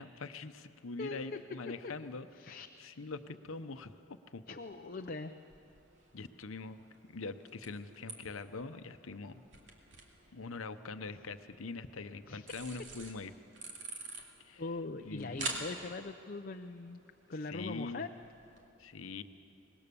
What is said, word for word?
para que se pudiera ir manejando sin los pies todos mojados. Chuta. Y estuvimos, ya que si nos teníamos que ir a las dos, ya estuvimos una hora buscando el calcetín hasta que lo encontramos y nos pudimos ir. Oh, ¿y, y ahí todo ese rato estuvo con, con la sí, ropa mojada? Sí.